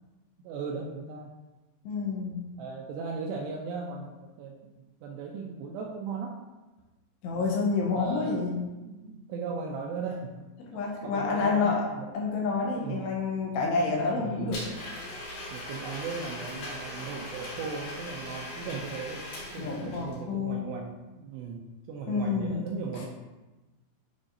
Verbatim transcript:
Ừ đấy chúng ta. Ừ. Đấy, thực ra nhớ trải nghiệm nhá, còn gần đấy thì bún ốc cũng ngon lắm. Trời ơi sao nhiều món quá vậy? Thế ông anh nói nữa đây. Thích quá, thích quá. Anh anh nói, anh cứ nói đi, em ăn cả ngày ở đó luôn cũng được. Một cái món nữa là món nộm bò khô rất là ngon, cũng vậy thế. Cái món ngon cũng ngoảnh ngoảnh. Ừ, chung ngoảnh ngoảnh đấy là rất nhiều món.